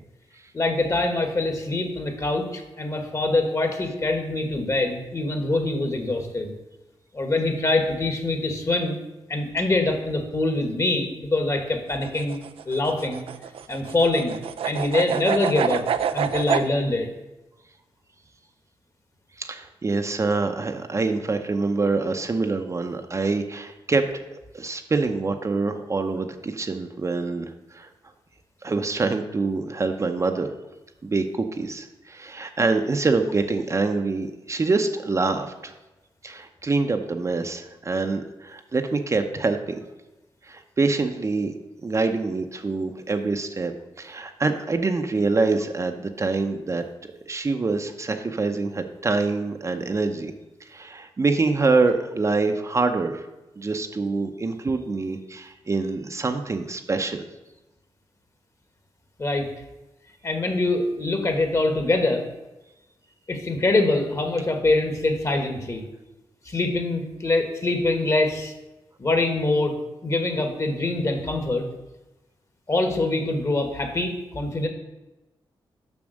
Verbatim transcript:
Like the time I fell asleep on the couch and my father quietly carried me to bed even though he was exhausted. Or when he tried to teach me to swim and ended up in the pool with me because I kept panicking, laughing, and falling, and he ne- never gave up until I learned it. Yes, uh, I, I in fact remember a similar one. I kept spilling water all over the kitchen when I was trying to help my mother bake cookies. And instead of getting angry, she just laughed, cleaned up the mess, and let me kept helping, patiently guiding me through every step. And I didn't realize at the time that she was sacrificing her time and energy, making her life harder just to include me in something special. Right? And when you look at it all together, it's incredible how much our parents did silently, sleeping, le- sleeping less, worrying more, giving up their dreams and comfort, all so we could grow up happy, confident,